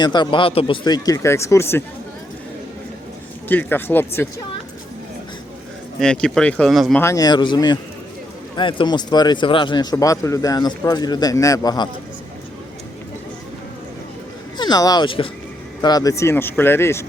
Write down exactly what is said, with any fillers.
Не так багато, бо стоїть кілька екскурсій. Кілька хлопців, які приїхали на змагання, я розумію. І тому створюється враження, що багато людей, а насправді людей не багато. І на лавочках традиційно школярі.